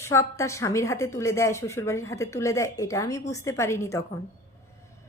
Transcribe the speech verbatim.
সব তার স্বামীর হাতে তুলে দেয়, শ্বশুরবাড়ির হাতে তুলে দেয়, এটা আমি বুঝতে পারিনি তখন।